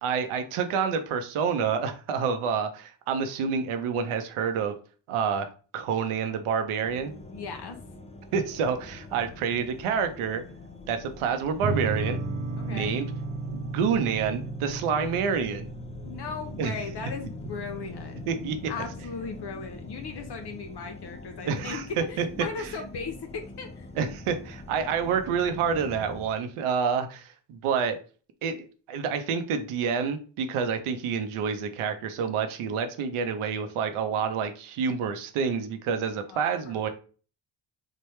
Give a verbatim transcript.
I I took on the persona of uh I'm assuming everyone has heard of uh Conan the Barbarian. Yes. So I've created a character that's a Plasmid Barbarian Okay. named Gunan the Slimerian. No way. That is brilliant. Yes. Absolutely brilliant. You need to start naming my characters, I think. Mine are so basic. I I worked really hard on that one. Uh, but it I think the D M, because I think he enjoys the character so much, he lets me get away with like a lot of like humorous things because as a Plasmoid,